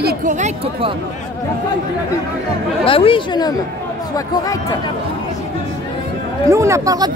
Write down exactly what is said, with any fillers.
Soyez correct, quoi. Bah oui, jeune homme, sois correct. Nous, on n'a pas le droit de